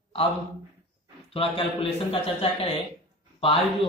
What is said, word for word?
अब थोड़ा कैलकुलेशन का चर्चा करें। पाई जो